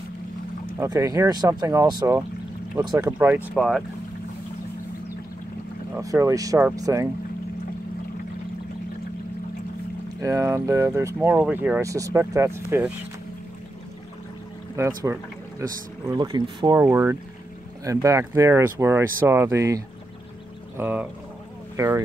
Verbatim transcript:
Okay, here's something also. Looks like a bright spot. A fairly sharp thing. And uh, there's more over here. I suspect that's fish. That's where this, we're looking forward. And back there is where I saw the uh, area.